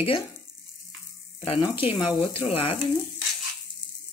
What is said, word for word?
Para não queimar o outro lado, né?